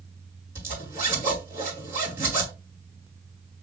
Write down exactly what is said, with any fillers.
(no speech)